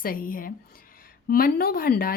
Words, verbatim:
सही है। मन्नू भंडारी